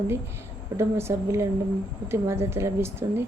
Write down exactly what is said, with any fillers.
కుటుంబ సభ్యుల నుండి పూర్తి మద్దతు లభిస్తుంది.